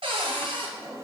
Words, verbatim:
(no speech)